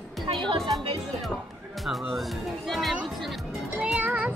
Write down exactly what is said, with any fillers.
他又喝三杯水哦。很饿是。妹妹不吃。对呀。